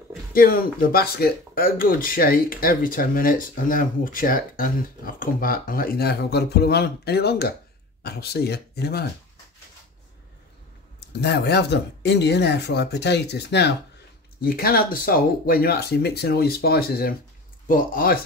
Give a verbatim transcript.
Give them the basket a good shake every ten minutes, and then we'll check, and I'll come back and let you know if I've got to put them on any longer. And I'll see you in a moment. Now we have them, Indian air fried potatoes. Now, you can add the salt when you're actually mixing all your spices in, but I think